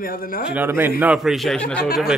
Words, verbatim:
The other night. Do you know what I mean? No appreciation at all, do we?